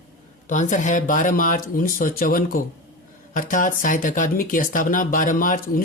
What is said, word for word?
तो आंसर है बारह मार्च उन्नीस सौ चौवन को, अर्थात साहित्य अकादमी की स्थापना बारह मार्च